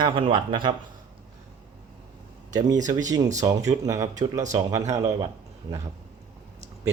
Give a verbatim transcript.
ห้าพัน วัตต์นะครับจะมีสวิตชิ่งสองชุดนะครับชุดละ สองพันห้าร้อย วัตต์นะครับ